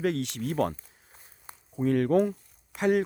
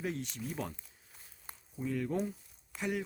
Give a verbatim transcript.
이백이십이 번 공일공 팔